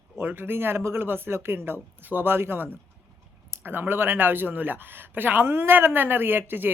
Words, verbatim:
Already ഞരമ്പുകൾ ബസ്സിലൊക്കെ ഉണ്ടാവും, സ്വാഭാവികമെന്ന് അത് നമ്മൾ പറയേണ്ട ആവശ്യമൊന്നുമില്ല. പക്ഷെ അന്നേരം തന്നെ റിയാക്ട് ചെയ്ത്